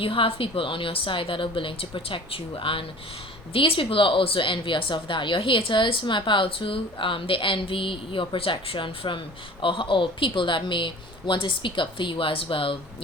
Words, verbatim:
you have people on your side that are willing to protect you, and these people are also envious of that. Your haters, my pal too, um, they envy your protection from or, or people that may want to speak up for you as well.